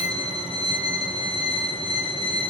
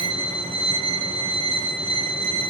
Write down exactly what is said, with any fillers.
(no speech)